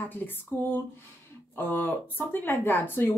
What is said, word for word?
Catholic school or something like that. So you